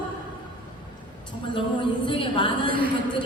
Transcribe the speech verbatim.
정말 너무 인생에 많은 것들이